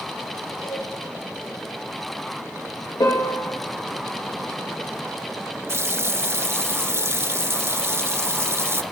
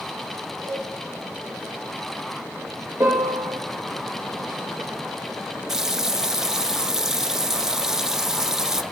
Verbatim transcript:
(no speech)